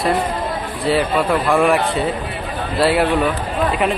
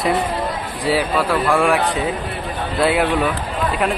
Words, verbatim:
যে কত ভালো লাগছে জায়গাগুলো এখানে।